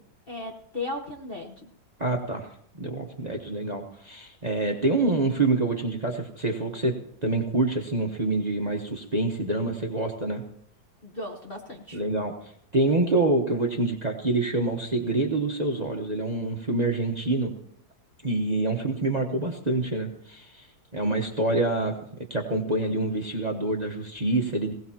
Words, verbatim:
É The Walking Dead. Ah, tá. The Walking Dead, legal. É, tem um, um filme que eu vou te indicar. Você, você falou que você também curte assim um filme de mais suspense e drama, você gosta, né? Gosto bastante. Legal. Tem um que eu, que eu vou te indicar aqui, ele chama O Segredo dos Seus Olhos. Ele é um filme argentino e é um filme que me marcou bastante, né? É uma história que acompanha ali um investigador da justiça. Ele